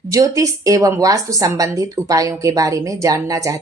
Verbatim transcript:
ज्योतिष एवं वास्तु संबंधित उपायों के बारे में जानना चाहते